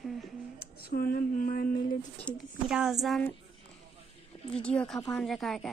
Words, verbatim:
Hı hı. Sonra My Melody Kids. Birazdan video kapanacak arkadaşlar.